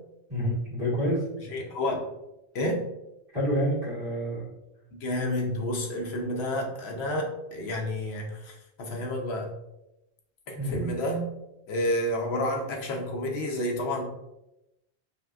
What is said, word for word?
مم. ده كويس. شيء هو ايه. حلو يعني ك جامد. بص الفيلم ده انا يعني هفهمك بقى. الفيلم مم. ده آه، عبارة عن اكشن كوميدي زي طبعا